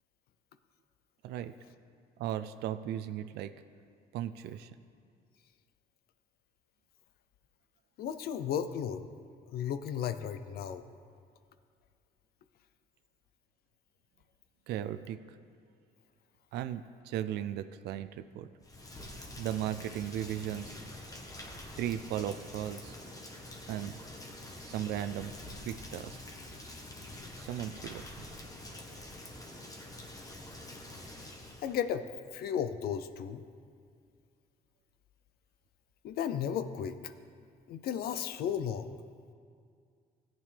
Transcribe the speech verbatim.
Right. Or stop using it like punctuation. What's your workload looking like right now? Chaotic. I'm juggling the client report, the marketing revisions, three follow up calls, and some random quick task. Someone triggered. I get a few of those too. They're never quick. They last so long.